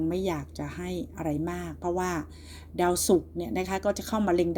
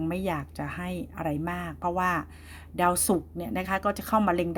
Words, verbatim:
ไม่อยากจะให้อะไรมากเพราะว่าดาวศุกร์เนี่ยนะคะก็จะเข้ามาเล็ง